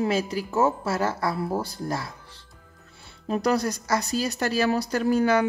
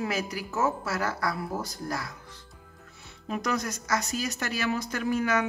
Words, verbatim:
Métrico para ambos lados. Entonces así estaríamos terminando